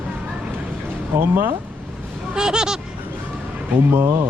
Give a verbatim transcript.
엄마? 엄마.